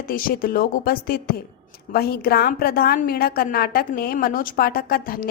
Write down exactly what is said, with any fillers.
प्रतिशत लोग उपस्थित थे। वहीं ग्राम प्रधान मीणा कर्नाटक ने मनोज पाठक का धन्यवाद